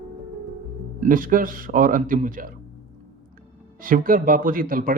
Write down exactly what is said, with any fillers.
निष्कर्ष और अंतिम विचार। शिवकर बापूजी तलपड़े